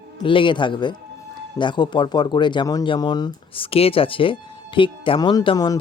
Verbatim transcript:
লেগে থাকবে। দেখো পরপর করে যেমন যেমন স্কেচ আছে ঠিক তেমন তেমন